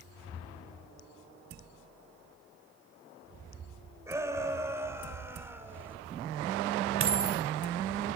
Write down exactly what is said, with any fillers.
(no speech)